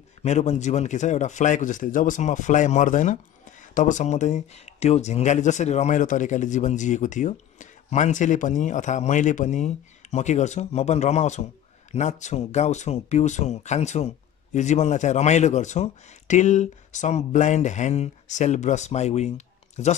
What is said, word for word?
मेरो पनि जीवन के छ एउटा फ्लाइको जस्तै, जबसम्म फ्लाइ मर्दैन तबसम्म चाहिँ त्यो झिङ्गाले जसरी रमाइलो तरिकाले जीवन जिएको थियो, मान्छेले पनि अथवा मैले पनि म के गर्छु, म पनि रमाउँछु, नाच्छु, गाउँछु, पिउँछु, खान्छु, यो जीवनलाई चाहिँ रमाइलो गर्छु। टिल सम ब्लाइन्ड ह्यान्ड सेल ब्रस माई विङ, जस